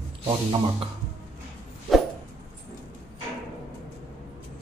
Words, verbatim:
और नमक।